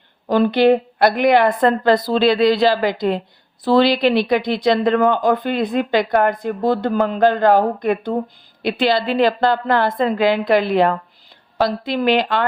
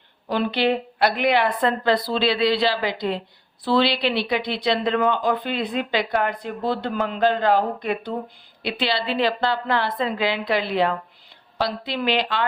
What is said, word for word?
उनके अगले आसन पर सूर्यदेव जा बैठे। सूर्य के निकट ही चंद्रमा और फिर इसी प्रकार से बुध, मंगल, राहु, केतु इत्यादि ने अपना अपना आसन ग्रहण कर लिया। पंक्ति में आठ